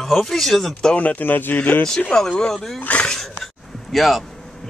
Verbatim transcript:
Hopefully she doesn't throw nothing at you, dude. She probably will, dude. Yo.